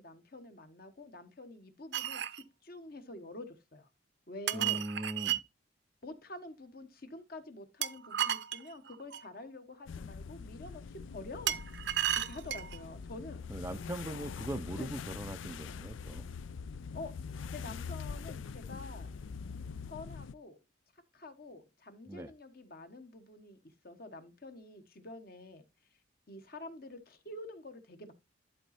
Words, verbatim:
남편을 만나고 남편이 이 부분을 집중해서 열어줬어요. 왜? 음. 못하는 부분, 지금까지 못하는 부분이 있으면 그걸 잘하려고 하지 말고 미련 없이 버려. 이렇게 하더라고요. 저는 남편분이 그걸 모르고 결혼하신 거예요? 어, 제 남편은 제가 선하고 착하고 잠재 네. 능력이 많은 부분이 있어서 남편이 주변에 이 사람들을 키우는 거를 되게 막